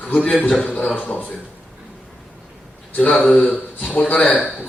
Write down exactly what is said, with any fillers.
그것 때문에 무작정 따라갈 수는 없어요. 제가 그 삼월 달에